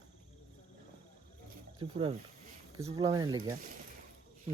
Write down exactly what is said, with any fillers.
ত্রিপুরার কিছু পোলামেনের লেগে